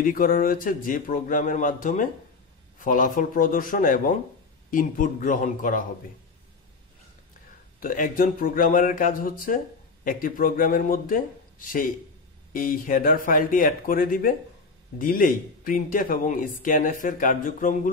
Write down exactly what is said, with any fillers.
তৈরি করা রয়েছে যে প্রোগ্রামের মাধ্যমে ফলাফল প্রদর্শন এবং ইনপুট গ্রহণ করা হবে। তো একজন প্রোগ্রামারের কাজ হচ্ছে একটি প্রোগ্রামের মধ্যে সেই এই হেডার ফাইলটি অ্যাড করে দিবে, দিলেই প্রিন্টএফ এবং স্ক্যানএফ এর কার্যক্রমগুলো